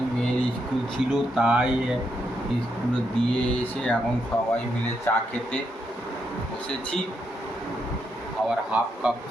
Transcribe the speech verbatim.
মেয়ের স্কুল ছিল, তাই স্কুলে দিয়ে এসে এখন সবাই মিলে চা খেতে বসেছি। আবার হাফ কাপ